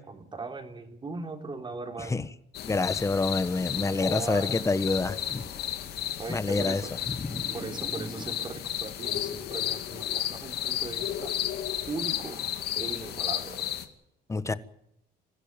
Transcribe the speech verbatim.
encontrado en ningún otro lado, hermano. Gracias, bro, me, me, me alegra oh, saber que te ayuda. Me alegra eso. Por eso, por eso siempre recordamos, siempre nos damos un punto de vista único en la palabra. Muchas